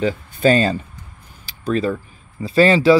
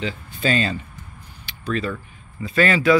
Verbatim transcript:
fan breather. And the fan does